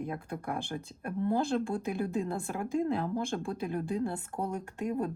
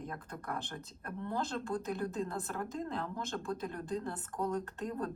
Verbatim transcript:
як то кажуть. Може бути людина з родини, а може бути людина з колективу,